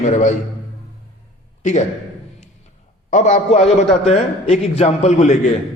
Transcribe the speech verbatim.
मेरे भाई, ठीक है। अब आपको आगे बताते हैं एक एग्जाम्पल को लेके।